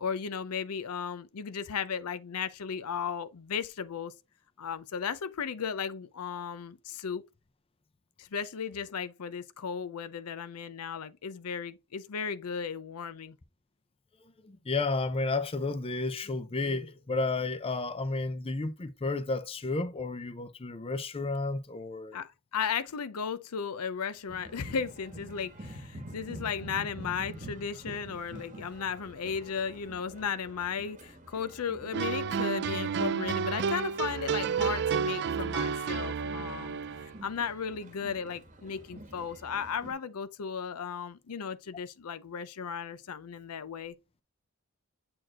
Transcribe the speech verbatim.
or you know maybe um you could just have it like naturally all vegetables. Um, so that's a pretty good like um soup, especially just like for this cold weather that I'm in now. Like it's very it's very good and warming. Yeah, I mean, absolutely, it should be. But I, uh, I mean, do you prepare that soup, or you go to the restaurant, or? I, I actually go to a restaurant since it's like since it's like not in my tradition, or like I'm not from Asia, you know, it's not in my culture. I mean, it could be incorporated, but I kind of find it like hard to make for myself. Um, I'm not really good at like making pho, so I I rather go to a um you know a tradition like restaurant or something in that way.